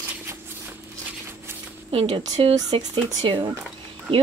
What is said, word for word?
into two sixty-two.